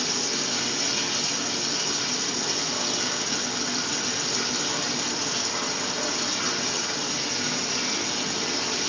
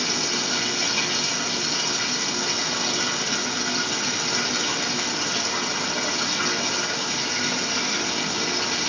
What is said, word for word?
(no speech)